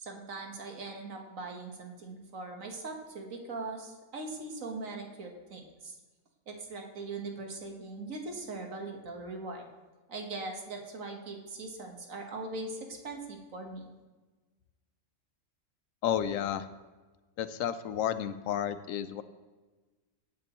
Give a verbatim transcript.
Sometimes I end up buying something for my son too because I see so many cute things. It's like the universe saying you deserve a little reward. I guess that's why gift seasons are always expensive for me. Oh yeah, that self-rewarding part is what